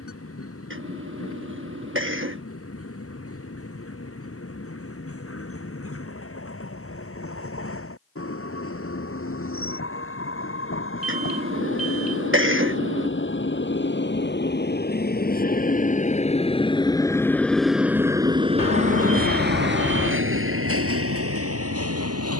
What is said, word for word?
(no speech)